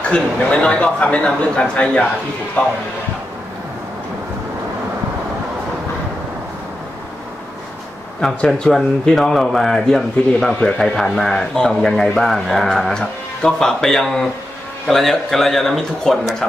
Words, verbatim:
ขึ้นอย่างน้อยๆก็คำแนะนำเรื่องการใช้ยาที่ถูกต้องนะครับเอาเชิญชวนพี่น้องเรามาเยี่ยมที่นี่บ้างเผื่อใครผ่านมาต้องยังไงบ้างนะครับก็ฝากไปยังกัลยาณมิตรทุกคนนะครับ